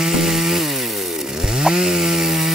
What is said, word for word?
(no speech)